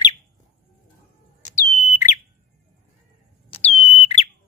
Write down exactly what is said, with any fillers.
(no speech)